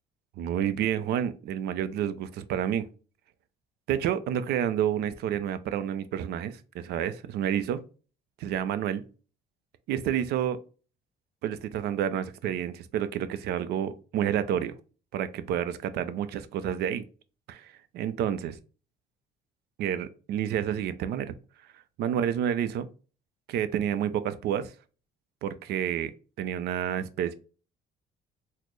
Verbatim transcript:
Muy bien, Juan, el mayor de los gustos para mí. De hecho, ando creando una historia nueva para uno de mis personajes, ya sabes, es un erizo, que se llama Manuel. Y este erizo, pues le estoy tratando de dar nuevas experiencias, pero quiero que sea algo muy aleatorio, para que pueda rescatar muchas cosas de ahí. Entonces, er- inicia de la siguiente manera. Manuel es un erizo que tenía muy pocas púas, porque tenía una especie...